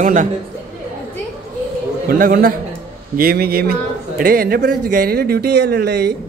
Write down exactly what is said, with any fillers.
കൊണ്ടാ കൊണ്ടാ കൊണ്ടാ ഗെയിമി ഗെയിമി എടേ എൻ്റെ പേര് ഗൈനിയിൽ ഡ്യൂട്ടി ചെയ്യാനുള്ളേ